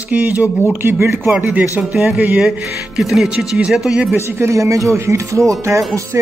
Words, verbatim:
इसकी जो बूट की बिल्ड क्वालिटी देख सकते हैं कि ये कितनी अच्छी चीज़ है। तो ये बेसिकली हमें जो हीट फ्लो होता है उससे